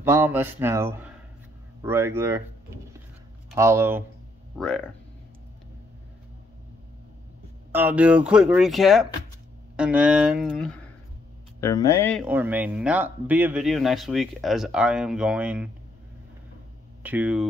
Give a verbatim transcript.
Vama Snow, regular, hollow, rare. I'll do a quick recap, and then there may or may not be a video next week, as I am going to